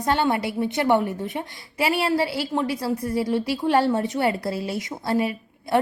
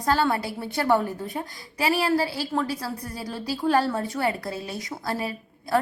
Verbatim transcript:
મસાલા માટે એક mixer bowl લીધું છે, તેની અંદર એક મોટી ચમચી જેટલું તીખું લાલ મરચું એડ કરી લઈશું અને